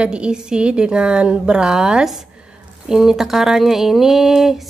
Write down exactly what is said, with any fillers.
diisi dengan beras. Ini takarannya ini